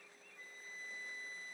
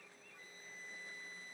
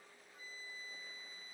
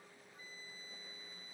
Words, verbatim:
(no speech)